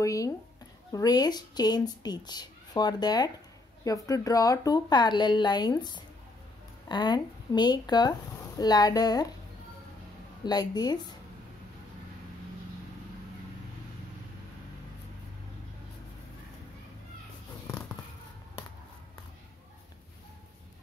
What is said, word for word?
Showing raised chain stitch. For that you have to draw two parallel lines and make a ladder like this.